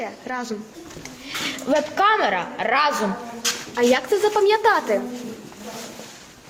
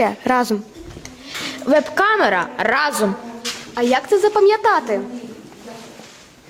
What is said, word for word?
Разом. Веб-камера разом. А як це запам'ятати?